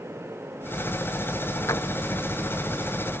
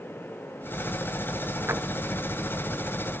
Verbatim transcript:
(no speech)